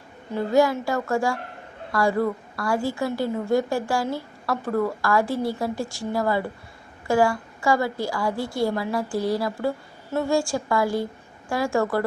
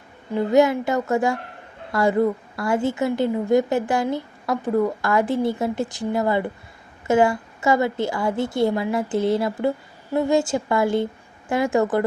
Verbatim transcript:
నువ్వే అంటావు కదా ఆరు, ఆది కంటే నువ్వే పెద్ద అని. అప్పుడు ఆది నీకంటే చిన్నవాడు కదా, కాబట్టి ఆదికి ఏమన్నా తెలియనప్పుడు నువ్వే చెప్పాలి. తనతో గొడవ